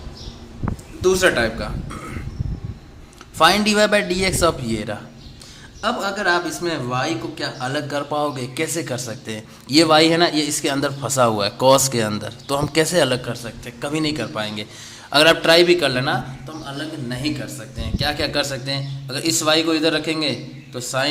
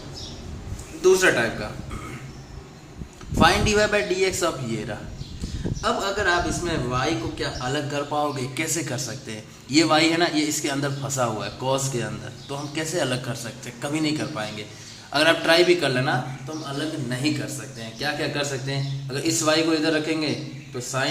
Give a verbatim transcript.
दूसरा टाइप का, find D Y by D x of ये रहा। अब अगर आप इसमें y को क्या अलग कर पाओगे, कैसे कर सकते हैं? ये y है ना, ये इसके अंदर फंसा हुआ है cos के अंदर, तो हम कैसे अलग कर सकते हैं? कभी नहीं कर पाएंगे। अगर आप ट्राई भी कर लेना तो हम अलग नहीं कर सकते हैं। क्या क्या कर सकते हैं? अगर इस y को इधर रखेंगे तो साइन